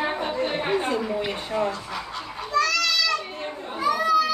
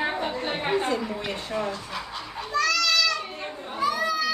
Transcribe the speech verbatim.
Você moia, chora.